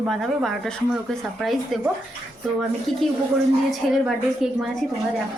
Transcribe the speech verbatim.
বানাবে, বারোটার সময় ওকে সারপ্রাইজ দেবো। তো আমি কি কি উপকরণ দিয়ে ছেলের বার্থডে কেক বানাচ্ছি তোমরা দেখো।